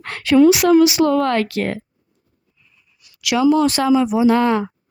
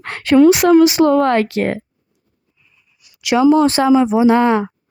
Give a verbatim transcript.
Чому саме Словакія? Чому саме вона?